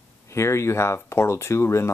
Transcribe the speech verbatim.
Here you have Portal two written on